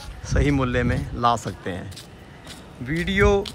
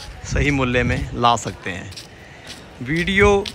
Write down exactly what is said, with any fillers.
सही मूल्य में ला सकते हैं। वीडियो